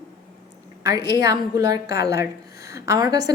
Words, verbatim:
আর এই আমগুলার কালার আমার কাছে